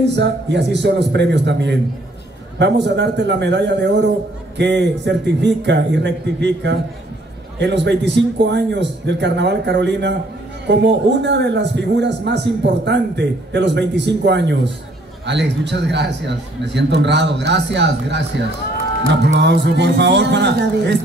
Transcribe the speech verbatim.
Y así son los premios también. Vamos a darte la medalla de oro que certifica y rectifica en los veinticinco años del Carnaval Carolina como una de las figuras más importantes de los veinticinco años. Alex, muchas gracias, me siento honrado, gracias, gracias. Un aplauso por favor para...